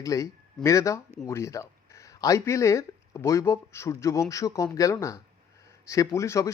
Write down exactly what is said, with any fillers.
দেখলেই মেরে দাও, গুড়িয়ে দাও। আইপিএলের বৈভব সূর্যবংশীও কম গেল না। সে পুলিশ অফিস